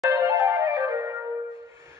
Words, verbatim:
(no speech)